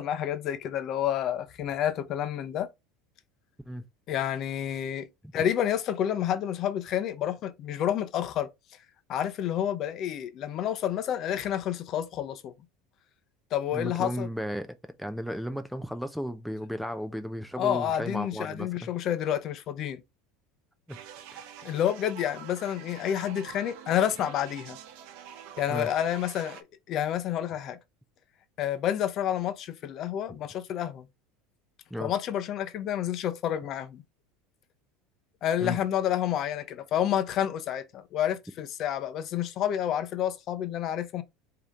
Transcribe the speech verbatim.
معايا حاجات زي كده اللي هو خناقات وكلام من ده. مم. يعني تقريبا يا اسطى كل ما حد من صحابي بيتخانق بروح مت... مش بروح متاخر. عارف اللي هو بلاقي لما انا اوصل مثلا الاقي الخناقه خلصت خلاص وخلصوها. طب وايه لما اللي حصل؟ تلاقيهم ب... يعني لما تلاقيهم خلصوا وبي... وبيلعبوا وبي... اه وبيشربوا شاي مع قاعدين ش- بعض قاعدين مثلا. بيشربوا شاي دلوقتي مش فاضيين. اللي هو بجد يعني مثلا ايه اي حد يتخانق انا بسمع بعديها. يعني اه انا مثلا يعني مثلا هقول لك على حاجه. آه بنزل اتفرج على ماتش في القهوه ماتشات في القهوه. اه فماتش برشلونه الاخير ده ما نزلتش اتفرج معاهم. اللي احنا مم. بنقعد على قهوه معينه كده فهم اتخانقوا ساعتها وعرفت في الساعه بقى بس مش صحابي قوي عارف اللي هو صحابي اللي انا عارفهم